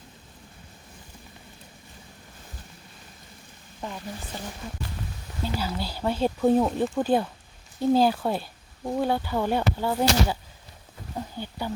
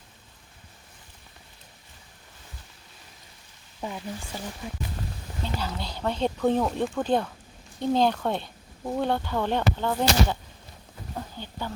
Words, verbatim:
ป่านี้สารพัดไม่หนังเลยมาเห็ดผู้หยุอยู่ผู้เดียวอีแม่ข่อยอู้เราเท่าแล้วเราไปไหนละเห็ดตำ